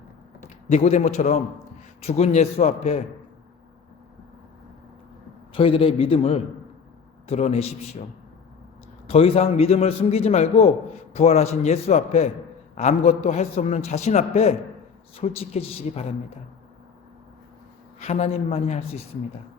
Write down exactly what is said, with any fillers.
니고데모처럼 죽은 예수 앞에 저희들의 믿음을 드러내십시오. 더 이상 믿음을 숨기지 말고 부활하신 예수 앞에, 아무것도 할 수 없는 자신 앞에 솔직해지시기 바랍니다. 하나님만이 할 수 있습니다.